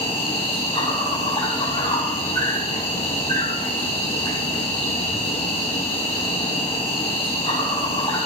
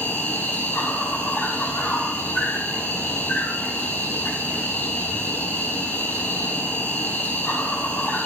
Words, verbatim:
(no speech)